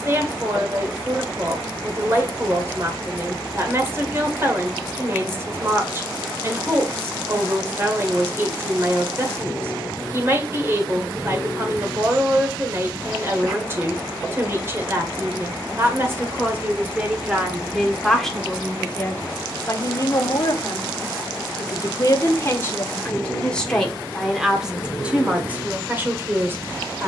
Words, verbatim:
Therefore, about four o'clock, with the delightful autumn afternoon, that Mister Gilfillan commenced his march, in hopes, although Stirling was eighteen miles distant, he might be able, by becoming a borrower of the night for an hour or two, to reach it that evening. That Mister Crosbie was very grand, very fashionable, he declared, but he knew no more of him. He declared the intention of improving his strength by an absence of two months from official tours,